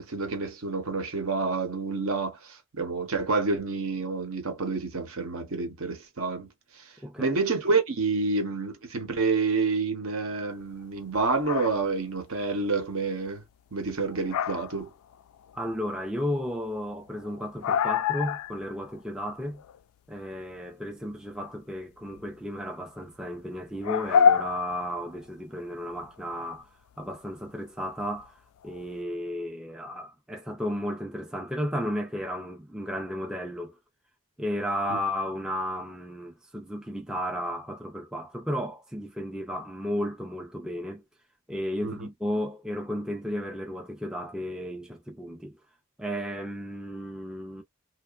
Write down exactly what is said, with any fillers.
essendo che nessuno conosceva nulla, abbiamo, cioè quasi ogni, ogni tappa dove ci siamo fermati era interessante. Ok. Ma invece tu eri mh, sempre in, ehm, in van o in hotel, come, come ti sei organizzato? Allora, io ho preso un quattro per quattro con le ruote chiodate, eh, per il semplice fatto che comunque il clima era abbastanza impegnativo e allora ho deciso di prendere una macchina abbastanza attrezzata e ah, è stato molto interessante. In realtà non è che era un, un grande modello, era una mm, Suzuki Vitara quattro per quattro, però si difendeva molto molto bene e io ti Mhm. dico, ero contento di avere le ruote chiodate in certi punti. Ehm,